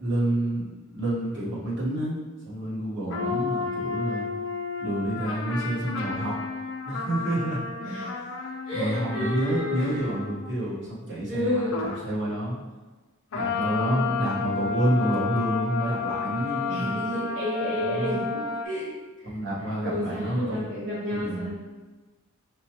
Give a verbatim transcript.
lên lên, kiểu, bật máy tính á, xong lên Google bấm là, kiểu là, đường đi ra bến xe xong ngồi học. Ngồi học để nhớ nhớ cho bằng được cái đường xong chạy xe qua, Ừm. đạp xe qua đó, đạp đâu đó, đạp mà còn quên còn lộn đường luôn, không phải đạp lại nữa. Ê, ê, ê. Xong đạp qua gặp Ừ, bạn đó sao? một Sao, câu kiểu, gặp câu nhau chuyện sao?